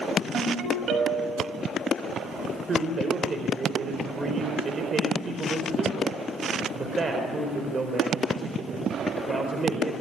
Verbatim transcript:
They were taken. It is free, indicated people to do. But that proved the domain. Well, to me,